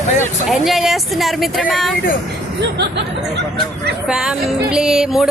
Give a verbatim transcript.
enjoy చేస్తున్నారు మిత్రమా family మూడు